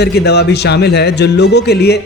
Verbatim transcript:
की दवा भी शामिल है जो लोगों के लिए